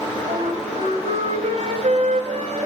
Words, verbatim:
(no speech)